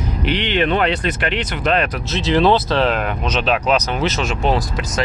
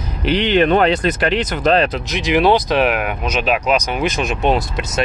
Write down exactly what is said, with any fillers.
И, ну, а если из корейцев, да, это джи девяносто, уже, да, классом вышел, уже полностью представитель.